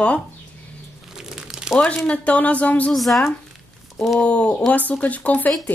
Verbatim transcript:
Ó, hoje então nós vamos usar o, o açúcar de confeiteiro.